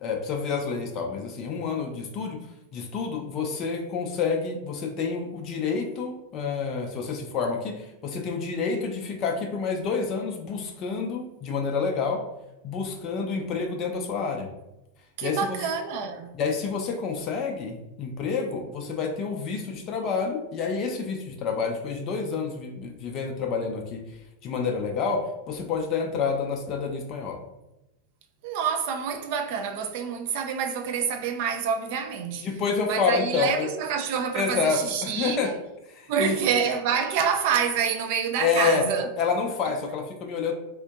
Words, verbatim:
É, precisa ver as leis e tal, mas assim, um ano de estudo, de estudo, você consegue, você tem o direito, é, se você se forma aqui, você tem o direito de ficar aqui por mais dois anos buscando, de maneira legal, buscando emprego dentro da sua área. E Que aí, se você, bacana! e aí, se você consegue emprego, você vai ter o visto de trabalho, e aí esse visto de trabalho, depois de dois anos vi- vivendo e trabalhando aqui de maneira legal, você pode dar entrada na cidadania espanhola. Nossa, muito bacana. Gostei muito de saber, mas vou querer saber mais, obviamente. Depois eu Mas falo aí então. leve sua cachorra para fazer Exato. xixi, porque vai que ela faz aí no meio da É, casa. ela não faz, só que ela fica me olhando